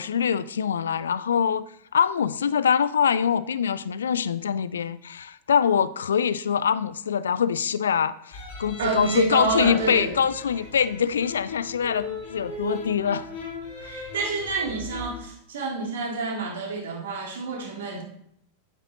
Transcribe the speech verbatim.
是略有听闻啦。然后阿姆斯特丹的话，因为我并没有什么认识人在那边，但我可以说阿姆斯特丹会比西班牙工资高出高出一倍，高出一倍，你就可以想象西班牙的工资有多低了。但是呢，你像像你现在在马德里的话，生活成本